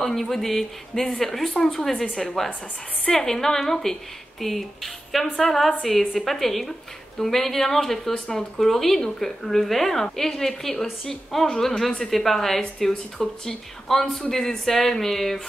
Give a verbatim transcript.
Au niveau des, des aisselles, juste en dessous des aisselles, voilà, ça, ça serre énormément, t'es comme ça là, c'est pas terrible. Donc bien évidemment je l'ai pris aussi dans d'autres coloris, donc le vert, et je l'ai pris aussi en jaune. Jaune c'était pareil, c'était aussi trop petit en dessous des aisselles, mais